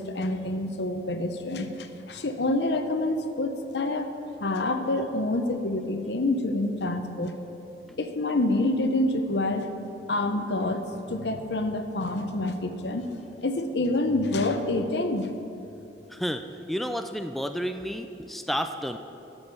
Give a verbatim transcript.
anything so pedestrian. She only recommends foods that have, have their own security team during transport. If my meal didn't require armed guards to get from the farm to my kitchen, is it even worth eating? You know what's been bothering me? Staff turnover.